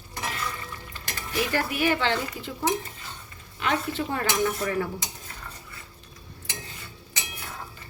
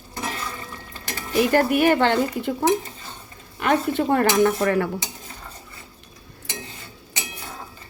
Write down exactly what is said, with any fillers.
এইটা দিয়ে এবার আমি কিছুক্ষণ আর কিছুক্ষণ রান্না করে নেব।